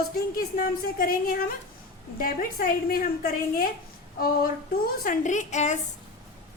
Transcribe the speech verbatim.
posting किस नाम से करेंगे हम, डेबिट साइड में हम करेंगे और टू सन्ड्री एस